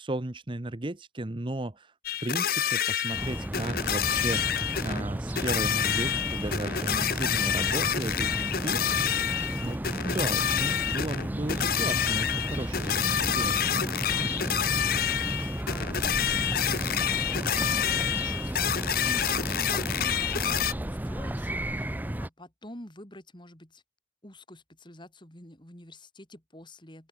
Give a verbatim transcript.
солнечной энергетики, но в принципе посмотреть, как вообще, а, сфера энергетики даже альтернативно работает изнутри. Ну да, ну было было бы классно, это хорошая идея. Потом выбрать, может быть, узкую специализацию в уни в университете после этого.